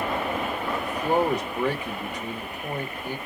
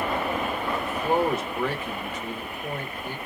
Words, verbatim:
Flow is breaking between the point